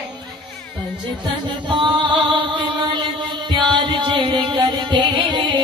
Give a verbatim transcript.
पंज तन पाक नाल प्यार जेड़े करते